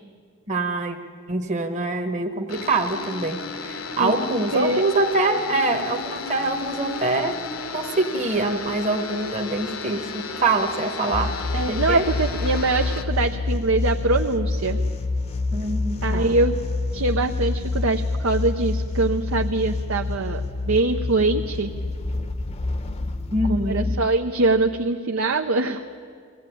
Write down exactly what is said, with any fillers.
Ah, indiano é meio complicado também. Alguns, alguns Porque até, é, alguns até, alguns até conseguia, mas alguns é bem difícil. Fala, você ia falar é, o não, é quê? porque minha maior dificuldade com o inglês é a pronúncia. Hum, tá. Aí eu tinha bastante dificuldade por causa disso, porque eu não sabia se estava bem fluente, como era Uhum. só indiano que ensinava.